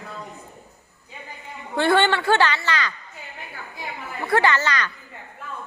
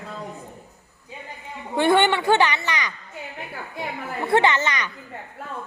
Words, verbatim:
เฮ้ยเฮ้ยมันคือดันล่ะมันคือดันล่ะ